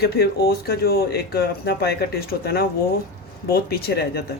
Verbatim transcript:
कि फिर वो उसका जो एक अपना पाए का टेस्ट होता है ना वो बहुत पीछे रह जाता है।